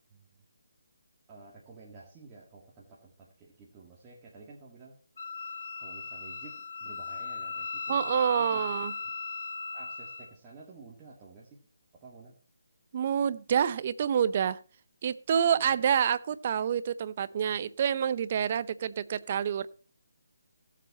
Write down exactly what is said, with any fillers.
uh, rekomendasi nggak kalau ke tempat-tempat kayak gitu? Maksudnya kayak tadi kan kamu bilang kalau misalnya jeep berbahaya kan, resiko. Oh, oh. Aksesnya ke sana tuh mudah atau enggak sih? Apa Muna? Mudah, itu mudah. Itu ada, aku tahu itu tempatnya. Itu emang di daerah deket-deket Kaliurang.